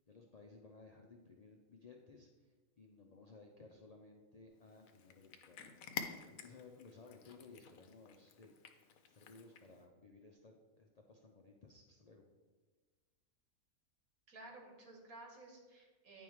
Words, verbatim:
Ya los países van a dejar de imprimir billetes y nos vamos a dedicar solamente a dinero virtual. Entonces, lo saben todo y esperamos estar vivos para vivir estas etapas tan bonitas. Hasta luego. Claro, muchas gracias. Eh,